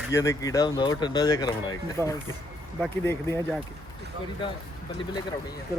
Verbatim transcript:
ਜਿਹਨੇ ਕੀੜਾ ਹੁੰਦਾ ਉਹ ਠੰਡਾ ਜਿਹਾ ਕਰਾਉਣਾ ਇੱਕ। ਬਾਕੀ ਦੇਖਦੇ ਆ ਜਾ ਕੇ ਇੱਕ ਵਾਰੀ ਤਾਂ ਬੱਲੇ ਬੱਲੇ ਕਰਾਉਣੀ ਆ।